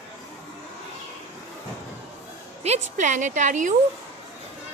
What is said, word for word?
Which planet are you?